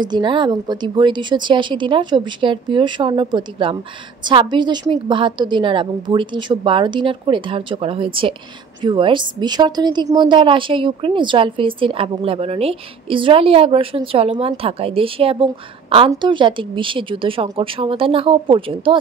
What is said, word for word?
দিনার এবং প্রতি ভরি দুশো ছিয়াশি দিনার, চব্বিশ ক্যারেট পিওর স্বর্ণ প্রতি গ্রাম ছাব্বিশ দশমিক বাহাত্তর দিনার এবং ভরি তিনশো বারো দিনার করে ধার্য করা হয়েছে। ভিউয়ার্স, বিশ্ব অর্থনৈতিক মন্দা, রাশিয়া, ইউক্রেন, ইসরায়েল, ফিলিস্তিন এবং লেবাননে ইসরায়েলি আগ্রাসন চলমান থাকায় দেশে এবং আন্তর্জাতিক বিশ্বে যুদ্ধ সংকট সমাধান না হওয়া পর্যন্ত